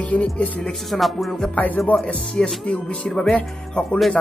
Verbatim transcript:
এইখিনি এই সিলেকশন আপোনালোকে পাই যাব এসসি এসটি ওবিসিৰ বাবে সকলোৱে